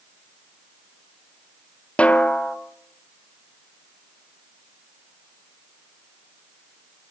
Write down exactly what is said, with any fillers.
(no speech)